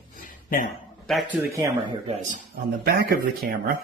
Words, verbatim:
Now, back to the camera here, guys. On the back of the camera,